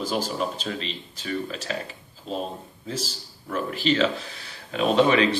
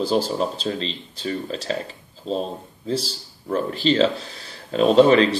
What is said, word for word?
was also an opportunity to attack along this road here, and although it